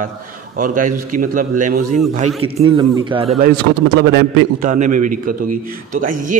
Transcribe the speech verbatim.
और गाइस उसकी मतलब लेमोजिन भाई कितनी लंबी कार है भाई, उसको तो मतलब रैंप पे उतारने में भी दिक्कत होगी। तो गाइस ये